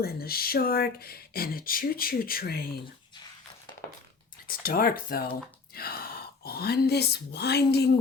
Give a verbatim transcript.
and a shark and a choo-choo train. It's dark though. On this winding